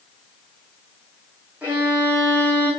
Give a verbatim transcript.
(no speech)